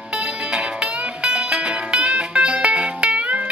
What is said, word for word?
(no speech)